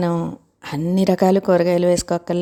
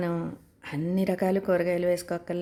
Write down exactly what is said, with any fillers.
మనం అన్ని రకాల కూరగాయలు వేసుకోక్కర్లేదు.